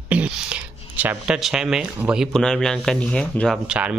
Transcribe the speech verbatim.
chapter छः में वही पुनर्मूल्यांकन ही है जो आप चार में